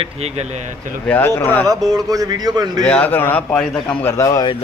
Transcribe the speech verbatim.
ਠੀਕ ਗੱਲ ਹੈ ਚਲੋ ਵਿਆਹ ਕਰਾਉਣਾ ਬੋਲ ਕੁਝ ਵੀਡੀਓ ਬਣ ਰਹੀ ਵਿਆਹ ਕਰਾਉਣਾ ਪਾਣੀ ਦਾ ਕੰਮ ਕਰਦਾ ਵਾ